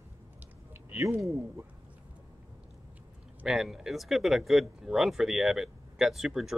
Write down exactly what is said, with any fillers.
You. Man, this could have been a good run for the Abbott. Got super dry.